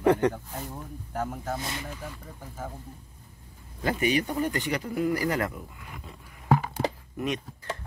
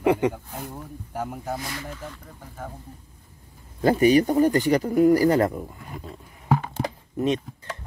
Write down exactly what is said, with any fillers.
Ayun, tamang-tama mo na ito, pre, pantako mo. Lanti, yung takulate, sigat ang inalak. Neat.